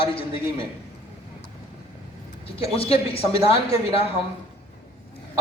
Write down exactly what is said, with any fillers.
हमारी जिंदगी में, ठीक है। उसके संविधान के बिना हम